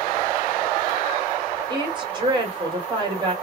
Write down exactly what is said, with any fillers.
It's dreadful to fight about